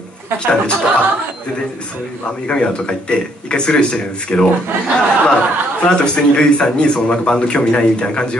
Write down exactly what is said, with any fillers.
来たんでちょっとあ全然そういうあの歪みだとか言って一回スルーしてるんですけど、まあその後普通にルイさんにそのなんかバンド興味ないみたいな感じ